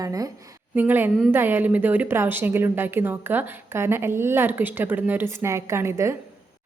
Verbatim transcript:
ആണ്. നിങ്ങൾ എന്തായാലും ഇത് ഒരു പ്രാവശ്യമെങ്കിലും ഉണ്ടാക്കി നോക്കുക. കാരണം എല്ലാവർക്കും ഇഷ്ടപ്പെടുന്ന ഒരു സ്നാക്കാണിത്.